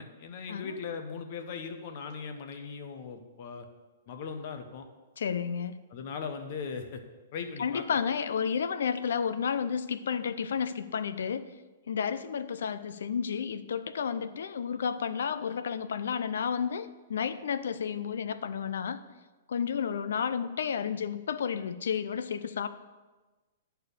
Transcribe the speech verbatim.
ஏன்னா எங்க வீட்ல மூணு பேர் தான் இருக்கோம். நானும் என் மனைவியும் ப மகளும் தான் இருக்கோம். சரிங்க. அதனால வந்து ட்ரை பண்ணி கண்டிப்பாங்க. பார்க்கலாம். ஒரு இரவு நேரத்துல ஒரு நாள் வந்து ஸ்கிப் பண்ணிட்டு, டிஃபன ஸ்கிப் பண்ணிட்டு, இந்த அரிசி பருப்பு சாதத்த செஞ்சு, இது தொட்டுக்க வந்துட்டு ஊறுகாய் பண்ணலாம், உருளைக்கிழங்கு பண்ணலாம். ஆனா நான் வந்து நைட் நேரத்துல செய்யும்போது என்ன பண்ணுவேன்னா, கொஞ்சம் ஒரு நாலு முட்டைய அரிஞ்சு, முட்டை பொரியல் வச்சு இதோட சேர்த்து சாப்